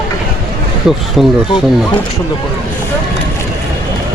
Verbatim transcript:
খুব সুন্দর সুন্দর খুব সুন্দর।